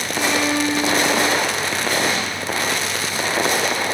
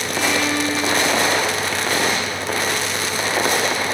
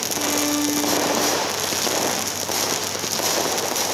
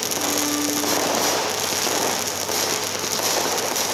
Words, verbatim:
(no speech)